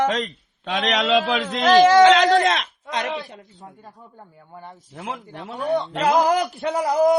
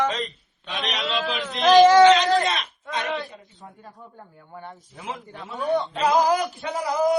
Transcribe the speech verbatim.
તારે હાલવા પડશે. અરે પૈસા શાંતિ રાખો, પેલા મહેમાન આવી. મહેમાન કિશન લાવો.